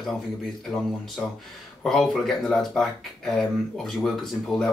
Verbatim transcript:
I don't think it'll be a long one. So we're hopeful of getting the lads back. Um, obviously Wilkinson pulled out